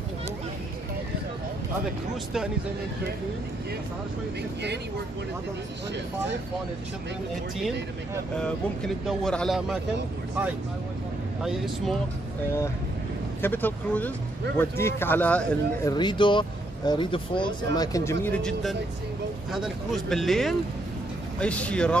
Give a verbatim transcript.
هذا كروز ثاني زي ما انتم شايفين، ثمانية عشر ممكن تدور على اماكن. هاي هاي اسمه كابيتال كروزز، بوديك على الريدو ريدو فولز، اماكن جميله جدا. هذا الكروز بالليل اي شيء